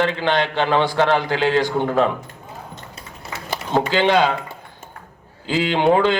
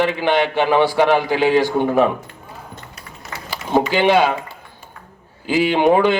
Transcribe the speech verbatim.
అందరికీ నా యొక్క నమస్కారాలు తెలియజేసుకుంటున్నాను. ముఖ్యంగా ఈ మూడు